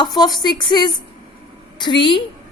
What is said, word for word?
half of six is three.